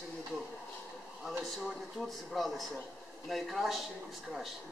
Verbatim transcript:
Недобре. Але сьогодні тут зібралися найкращі із кращих.